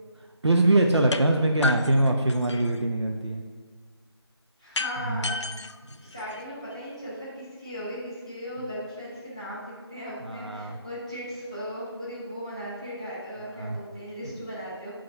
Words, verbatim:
Twist भी अच्छा लगता है उसमें कि आखिर में अक्षय कुमार की बेटी निकलती है। हाँ, हम्म। स्टार्टिंग में पता ही नहीं चलता किसकी हो गई किसकी हो गई, वो गर्लफ्रेंड्स के नाम लिखते हैं अपने, हाँ वो चिट्स, वो पूरी वो बनाती है, डा- अ, क्या हाँ। बोलते हैं, लिस्ट बनाते हैं।